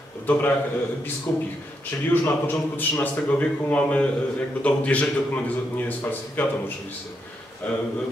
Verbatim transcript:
w dobrach biskupich. Czyli już na początku trzynastego wieku mamy jakby dowód, jeżeli dokument nie jest falsyfikatem oczywiście.